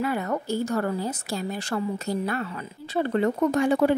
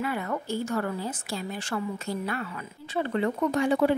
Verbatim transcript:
আপনারাও এই ধরনের স্ক্যামের সম্মুখীন না হন। স্ক্রিনশটগুলো খুব ভালো করে